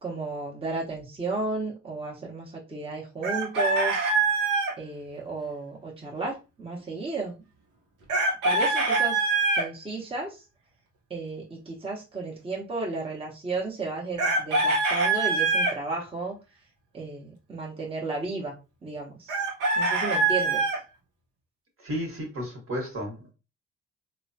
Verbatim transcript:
como dar atención o hacer más actividades juntos, eh, o o charlar más seguido. Tal vez son cosas sencillas, eh, y quizás con el tiempo la relación se va des desgastando y es un trabajo, eh, mantenerla viva, digamos. No sé si me entiendes. Sí, sí, por supuesto.